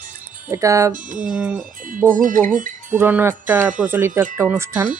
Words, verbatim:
এটা বহু বহু পুরনো একটা প্রচলিত একটা অনুষ্ঠান।